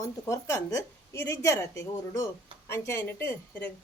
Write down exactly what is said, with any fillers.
ಒಂದು ಕೊರ್ಕಂದು ಈ ರಿಜ್ಜರತ್ತೆ ಊರುಡು ಅಂಚಾಯಿನಟ್ಟು